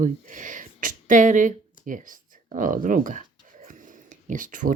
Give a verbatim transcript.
Cztery jest. O, druga. Jest czwórka.